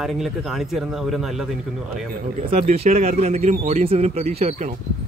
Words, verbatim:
ആരെങ്കിലൊക്കെ കാണിച്ചു തരുന്ന ഒരു നല്ലത് എനിക്കൊന്നും അറിയാൻ പറ്റും. സാർ ദിൽഷയുടെ കാര്യത്തിൽ എന്തെങ്കിലും ഓഡിയൻസ് ഇതിന് പ്രതീക്ഷ വെക്കണോ?